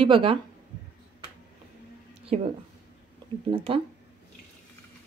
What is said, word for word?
ही बघा, हे बघा आपण आता